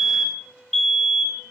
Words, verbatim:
(no speech)